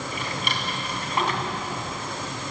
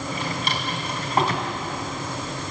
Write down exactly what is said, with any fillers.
(no speech)